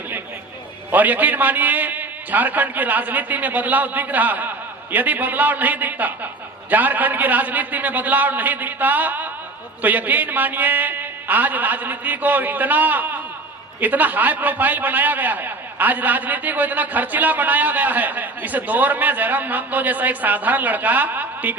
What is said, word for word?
और यकीन मानिए झारखंड की राजनीति में बदलाव दिख रहा है। यदि बदलाव नहीं दिखता, झारखंड की राजनीति में बदलाव नहीं दिखता, तो यकीन मानिए आज राजनीति को इतना इतना हाई प्रोफाइल बनाया गया है, आज राजनीति को इतना खर्चीला बनाया गया है। इस दौर में जयराम महतो जैसा एक साधारण लड़का